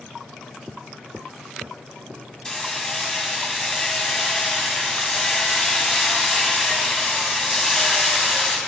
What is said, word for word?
(no speech)